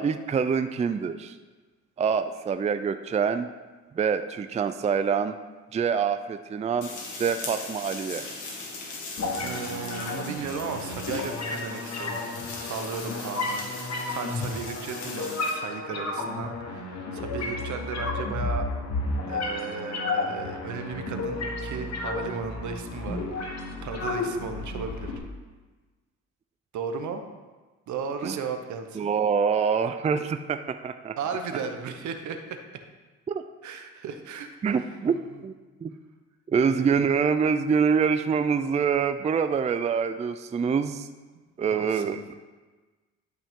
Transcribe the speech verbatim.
İlk kadın kimdir? A. Sabiha Gökçen, B. Türkan Saylan, C. Afet İnan, D. Fatma Aliye. Bilmiyorum ama Sabiha Gökçen demek istiyorum. Sağlıyorum falan. Sadece Sabiha Gökçen'in saydıkları arasında. Sabiha Gökçen de bence bayağı ee, önemli bir kadın ki havalimanında ismi var. Parada da isim olmuş olabilir. Doğru mu? Doğru cevap geldi. Doğru. Harbiden mi? Üzgünüm, üzgünüm yarışmamızı burada veda ediyorsunuz. Ee,